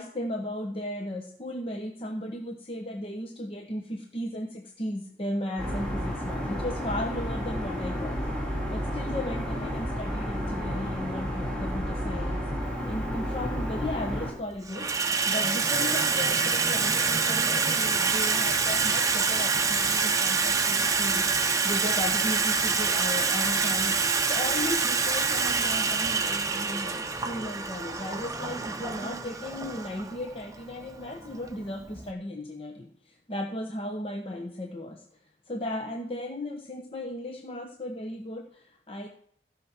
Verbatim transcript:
them about their uh, school merit, somebody would say that they used to get in fifties and sixties their maths and physics mark, which was far lower than what I got. But still they went ahead and studied engineering and got computer science in, in from very average colleges. But because of their very honest people, they have got much better opportunities compared to they get opportunities to go uh, on time. So all these research I have not done in school and college. I was like, if you are not getting ninety-eight, ninety-nine in maths, you don't deserve to study engineering. That was how my mindset was. So that, and then since my English marks were very good, I